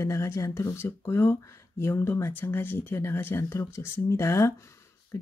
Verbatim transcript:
나가지 않도록 적고요. 이용도 마찬가지 튀어나가지 않도록 적습니다.